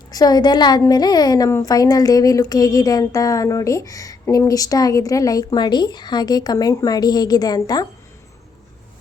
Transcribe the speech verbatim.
So ಇದೆಲ್ಲ ಆದಮೇಲೆ ನಮ್ಮ ಫೈನಲ್ ದೇವಿ ಲುಕ್ ಹೇಗಿದೆ ಅಂತ ನೋಡಿ. ನಿಮ್ಗೆ ಇಷ್ಟ ಆಗಿದ್ರೆ ಲೈಕ್ ಮಾಡಿ, ಹಾಗೆ ಕಮೆಂಟ್ ಮಾಡಿ ಹೇಗಿದೆ ಅಂತ.